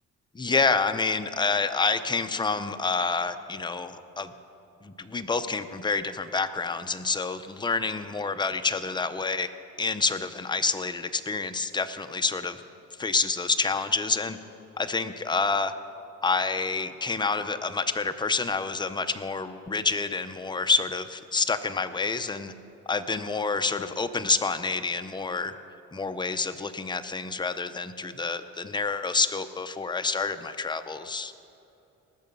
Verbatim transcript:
Yeah, I mean, I I came from, uh, you know, a we both came from very different backgrounds, and so learning more about each other that way in sort of an isolated experience definitely sort of faces those challenges. And I think uh, I came out of it a much better person. I was a much more rigid and more sort of stuck in my ways, and I've been more sort of open to spontaneity and more more ways of looking at things rather than through the the narrow scope before I started my travels.